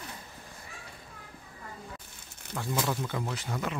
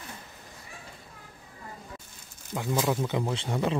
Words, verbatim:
بعد مرات ما كنبغيش نهضر